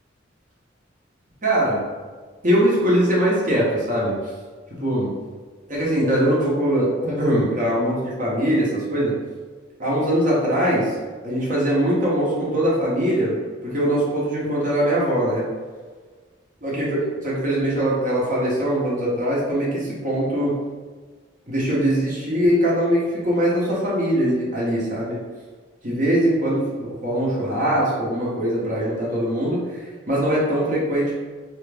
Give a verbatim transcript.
Cara, eu escolhi ser mais quieto, sabe? Tipo, é que assim, trazendo um pouco para almoço de família, essas coisas. Há uns anos atrás, a gente fazia muito almoço com toda a família, porque o nosso ponto de encontro era a minha avó, né? Só que, só que infelizmente ela, ela faleceu há uns anos atrás, então meio que esse ponto deixou de existir e cada um meio que ficou mais na sua família ali, sabe? De vez em quando rola um churrasco, alguma coisa para juntar todo mundo, mas não é tão frequente